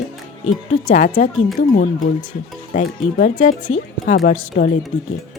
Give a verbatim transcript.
একটু চা চা কিন্তু মন বলছে, তাই এবার যাচ্ছি খাবার স্টলের দিকে।